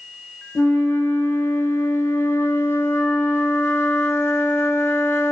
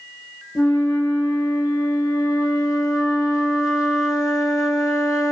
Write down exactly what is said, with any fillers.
(no speech)